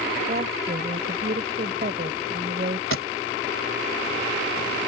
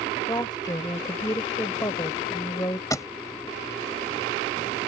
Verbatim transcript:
Laughter like a beautiful bubble on the road.